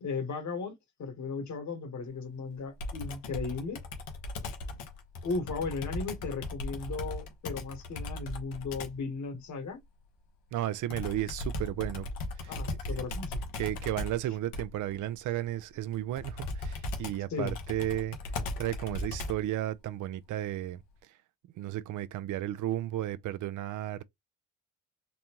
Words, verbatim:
Eh, Vagabond, te recomiendo mucho Vagabond, me parece que es un manga increíble. Uf, ah, bueno, en anime te recomiendo, pero más que nada en el mundo Vinland Saga. No, ese me lo vi, es súper bueno. Ah, que, que va en la segunda temporada. Vinland Saga es, es muy bueno. Y aparte sí. trae como esa historia tan bonita de, no sé, como de cambiar el rumbo, de perdonar.